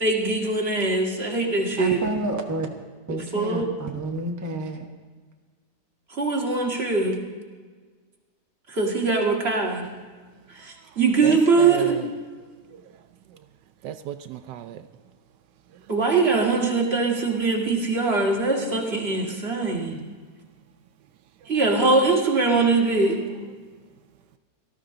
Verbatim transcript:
Fake giggling ass. I hate that shit. The fuck? Who is One True? Cause he got Rakai. You good, bro? That's what you call it. Why you got one hundred thirty-two million P T Rs? That's fucking insane. He got a whole Instagram on this bitch.